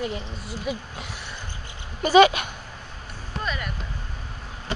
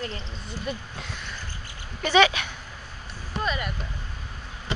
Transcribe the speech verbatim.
Again, is it? Whatever.